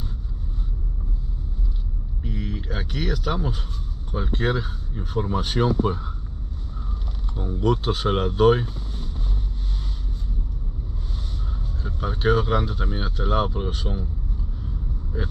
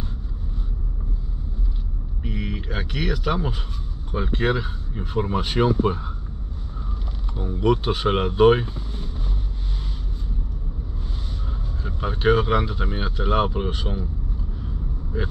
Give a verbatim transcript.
Y aquí estamos. Cualquier información, pues con gusto se las doy. El parqueo grande también a este lado, porque son